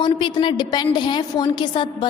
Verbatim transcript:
phone पे इतना depend हैं, फ़ोन के साथ